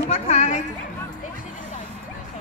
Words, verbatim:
Wat ga ik?